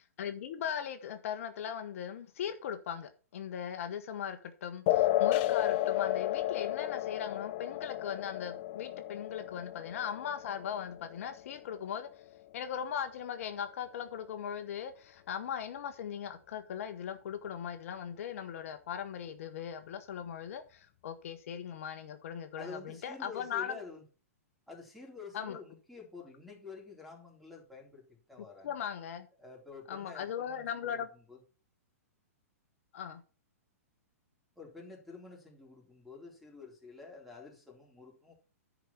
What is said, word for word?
அது தீபாவளி த தருணத்துல வந்து சீர் குடுப்பாங்க. இந்த அதிரசமா இருக்கட்டும், முறுக்கா இருக்கட்டும், அந்த வீட்ல என்னென்ன செய்றாங்களோ, பெண்களுக்கு வந்து அந்த வீட்டு பெண்களுக்கு வந்து பார்த்தீங்கன்னா, அம்மா சார்பா வந்து பார்த்தீங்கன்னா, சீர் குடுக்கும்போது எனக்கு ரொம்ப ஆச்சரியமா இருக்கு. எங்க அக்காக்கெல்லாம் குடுக்கும்பொழுது, "அம்மா என்னம்மா செஞ்சீங்க?" "அக்காக்கெல்லாம் இதெல்லாம் குடுக்கணும்மா. இதெல்லாம் வந்து நம்மளோட பாரம்பரிய இதுவு." அப்படிலாம் சொல்லும்பொழுது, "ஓகே சரிங்கம்மா. நீங்க குடுங்க, அது குடுங்க." வந்து அப்படின்ட்டு அப்போ சீர்வரிசையில நானும் அது வந்து அது சீர்வரிசையில ஆமா. ஒரு முக்கிய பொருள். இன்னைக்கு வரைக்கும் கிராமங்கள்ல அத பயன்படுத்திட்டு தான் வராங்க. நிச்சயமாங்க. அ இப்ப ஒரு ஆமா. பெண்ண அது திருமணம் செஞ்சு நம்மளோட குடுக்கும்போது ஆ. ஒரு பெண்ண திருமணம் செஞ்சு குடுக்கும்போது சீர்வரிசையில அந்த அதிரசமும், முறுக்கும்